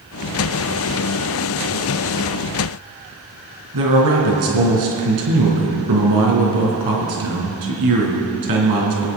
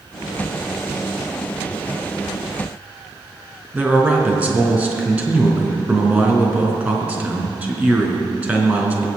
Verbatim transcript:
There are rapids almost continually from a mile above Prophetstown to Erie, ten miles away.